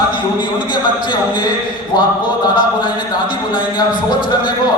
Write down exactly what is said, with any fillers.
शादी होगी, उनके बच्चे होंगे, वो आपको दादा बुलाएंगे, दादी बुलाएंगे। आप सोच कर देखो।